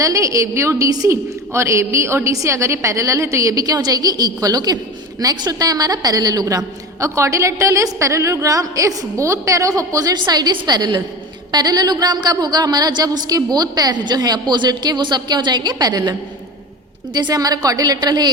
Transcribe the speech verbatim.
है A B और D C, और ए बी और डी सी अगर ये पैरेलल है तो ये भी क्या हो जाएगी, इक्वल। ओके, नेक्स्ट होता है हमारा parallelogram. A quadrilateral is parallelogram if both pair of opposite side is parallel. Parallelogram कब होगा हमारा, जब उसके बोथ पेयर जो है अपोजिट के वो सब क्या हो जाएंगे, पैरेलल। जैसे हमारा क्वाड्रिलेटरल है